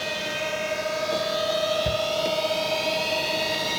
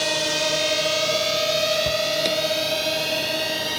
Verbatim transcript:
(no speech)